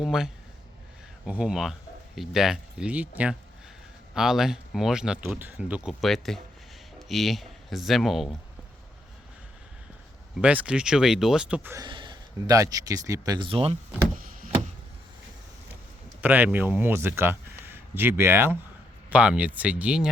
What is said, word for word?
гуми. Гума йде літня, але можна тут докупити і зимову. Безключовий доступ, датчики сліпих зон, преміум музика джей бі ел, пам'ять сидіння.